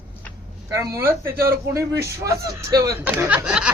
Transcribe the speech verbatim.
कारण मुळात त्याच्यावर कोणी विश्वासच ठेवत नाही.